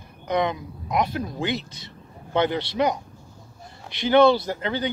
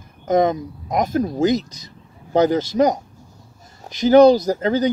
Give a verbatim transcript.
um, often weight by their smell. She knows that everything